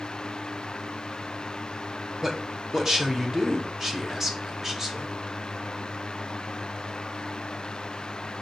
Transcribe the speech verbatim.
What, what shall you do? She asked anxiously.